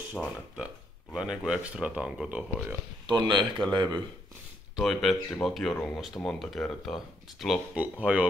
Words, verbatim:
tossaan, että tulee niinku ekstra tanko tohon ja tonne ehkä levy. Toi petti vakiorungosta monta kertaa. Sitten loppu hajoaa